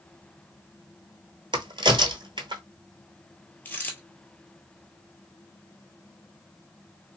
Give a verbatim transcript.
(no speech)